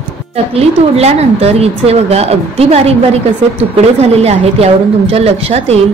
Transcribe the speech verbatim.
चकली तोडल्यानंतर हिचे बघा अगदी बारीक बारीक असे तुकडे झालेले आहेत. यावरून तुमच्या लक्षात येईल